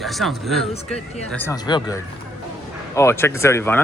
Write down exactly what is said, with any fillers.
That sounds good. That was good, yeah. That sounds real good. Oh, check this out, Ivana.